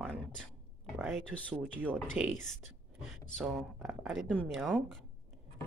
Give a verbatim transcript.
want, right, to suit your taste. So I've added the milk,